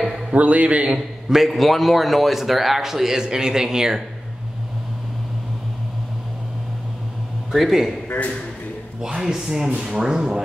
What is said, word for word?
We're leaving. Make one more noise that there actually is anything here. Creepy. Very creepy. Why is Sam's room like